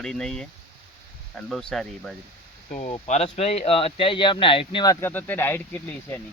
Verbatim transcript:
પડી નહીં છે અને બહુ સારી બાજરી. તો પારસભાઈ અત્યારે જે આપણે હાઇટની વાત કરતા અત્યારે હાઇટ કેટલી છે એની?